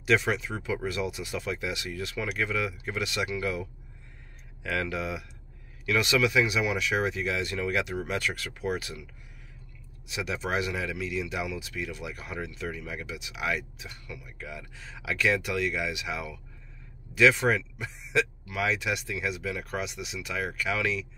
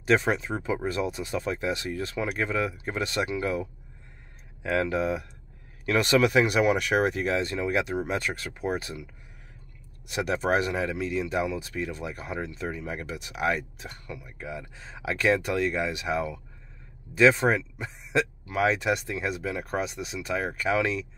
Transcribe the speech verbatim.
different throughput results and stuff like that. So you just want to give it a give it a second go. And uh, you know, some of the things I want to share with you guys. You know, we got the RootMetrics reports and said that Verizon had a median download speed of like one hundred thirty megabits. I oh my god, I can't tell you guys how different my testing has been across this entire county.